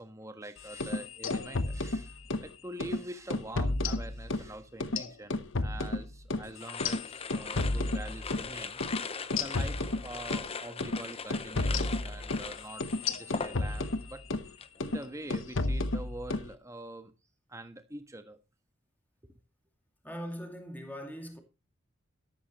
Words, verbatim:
also more like uh, the a reminder, like to live with the warmth, awareness, and also intention. As as long as uh, good values remain, the life uh, of Diwali continues, and uh, not just a lamp, but the way we treat the world um and each other. I also think Diwali is